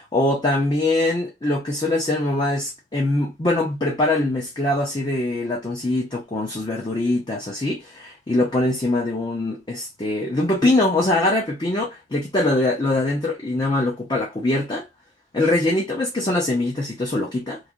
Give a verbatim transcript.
O también lo que suele hacer mi mamá es, em, bueno, prepara el mezclado así de latoncito con sus verduritas así y lo pone encima de un, este, de un pepino. O sea, agarra el pepino, le quita lo de, lo de adentro y nada más lo ocupa la cubierta. El rellenito, ¿ves que son las semillitas y todo eso lo quita?